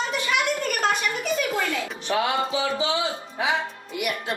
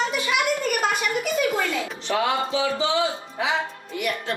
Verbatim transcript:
আমি তো সারাদিন থেকে বাসা আমি কিছুই করি নাই। সব তোর দোষ। হ্যাঁ এই একটা